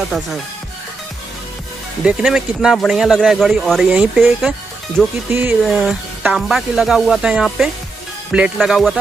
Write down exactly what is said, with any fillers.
था। देखने में कितना बढ़िया लग रहा है गाड़ी। और यहीं पे एक जो कि थी तांबा की लगा हुआ था, यहाँ पे प्लेट लगा हुआ था।